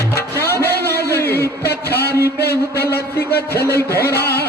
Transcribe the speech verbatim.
पछारी में उदल सिंह छलै घोड़ा